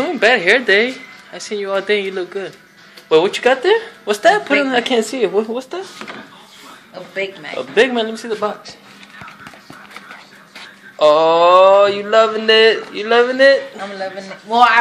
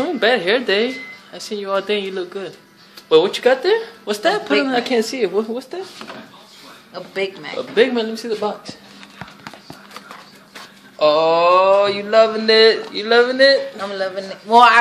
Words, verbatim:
Oh, bad hair day. I seen you all day. You look good. Wait, what you got there? What's that? Put it on. I can't see it. What, what's that? A Big Mac. A Big Mac. Let me see the box. Oh, you loving it? You loving it? I'm loving it. Well, I